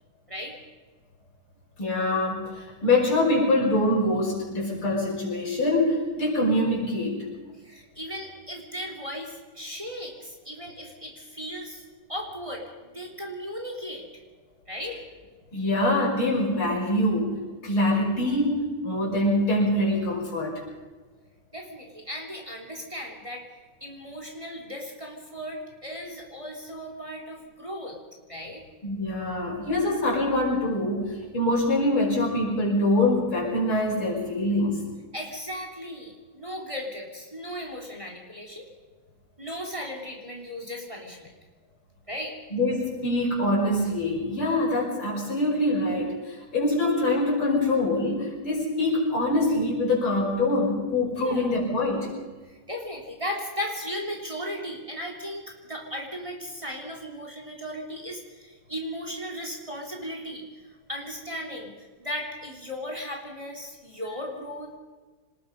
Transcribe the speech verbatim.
Yeah, mature people don't ghost difficult situation, they communicate. Even if their voice shakes, even if it feels awkward, they communicate, right? Yeah, they value clarity more than temporary comfort. Definitely. And they understand that emotional discomfort is also a part of growth, right? Yeah, here's a subtle one too. Emotionally mature people don't weaponize their feelings. Exactly. No guilt trips, no emotional manipulation, no silent treatment used as punishment, right? They speak honestly. Yeah, that's absolutely right. Instead of trying to control, they speak honestly with a calm tone, pro- proving Yeah, their point. definitely. That's that's real maturity. And I think the ultimate sign of emotional maturity is emotional responsibility. Understanding that your happiness, your growth,